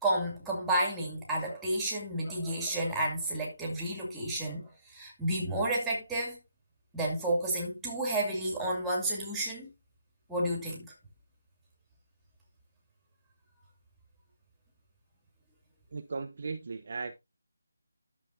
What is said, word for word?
com- combining adaptation, mitigation, and selective relocation be more effective than focusing too heavily on one solution? What do you think? I completely agree.